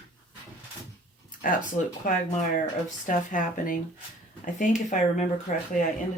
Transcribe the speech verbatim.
absolute quagmire of stuff happening. I think if I remember correctly, I ended